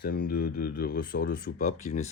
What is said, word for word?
système de, de, de ressort de soupape qui venait